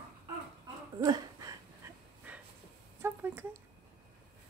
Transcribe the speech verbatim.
Co, Bojko?